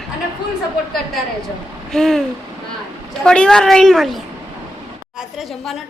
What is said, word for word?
અને full support કરતા રહેજો. હમ હા થોડી વાર રહીને મળીએ. રાત્રે જમવાનો